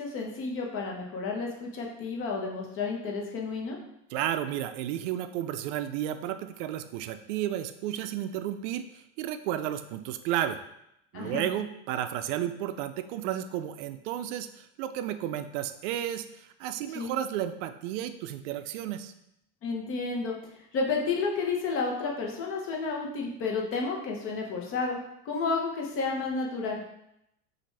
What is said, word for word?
sencillo para mejorar la escucha activa o demostrar interés genuino? Claro, mira, elige una conversación al día para practicar la escucha activa, escucha sin interrumpir y recuerda los puntos clave. Ajá. Luego, parafrasea lo importante con frases como entonces, lo que me comentas es, así mejoras Sí, la empatía y tus interacciones. entiendo. Repetir lo que dice la otra persona suena útil, pero temo que suene forzado. ¿Cómo hago que sea más natural?